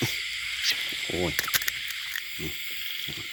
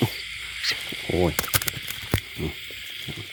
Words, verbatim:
โอ้ย